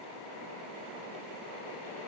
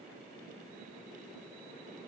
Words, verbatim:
(no speech)